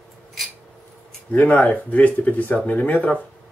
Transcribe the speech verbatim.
Длина их двести пятьдесят миллиметров.